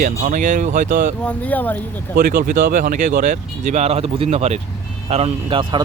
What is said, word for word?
অনেকে হয়তো পরিকল্পিতভাবে অনেকে ঘরের যে আর হয়তো বুঝিন না পারির কারণ গাছ